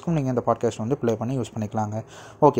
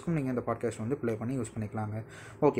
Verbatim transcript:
நீங்கள் இந்த பாட்காஸ்ட் வந்து ப்ளே பண்ணி யூஸ் பண்ணிக்கலாங்க. ஓகே,